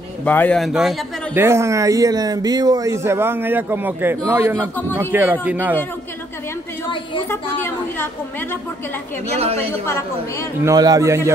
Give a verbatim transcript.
Vaya, entonces Vaya, pero dejan yo, ahí el en vivo y se van ellas como que, no, no yo no, no dijeron, quiero aquí nada. Dijeron que los que habían pedido pupusas podíamos ir a comerlas porque las que habíamos no pedido para comer. No la habían llevado.